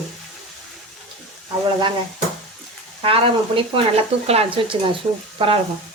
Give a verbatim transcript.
அவ்வளோதாங்க. காரமும் புளிப்பும் நல்லா தூக்கலாம் வச்சு வச்சுங்க, சூப்பராக இருக்கும்.